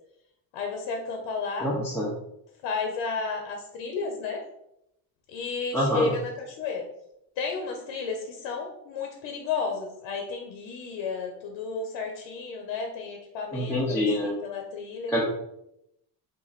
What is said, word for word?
Aí você acampa lá, Nossa. faz a- as trilhas, né? E chega Aham. na cachoeira. Tem umas trilhas que são muito perigosas. Aí tem guia, tudo certinho, né? Tem equipamento para Entendi, você ir né? pela trilha.